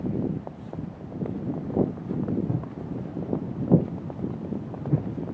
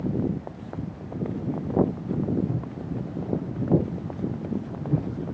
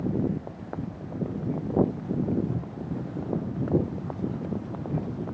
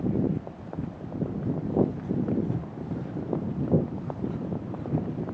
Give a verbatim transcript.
(no speech)